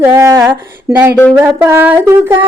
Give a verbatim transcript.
నడువ పాదుకా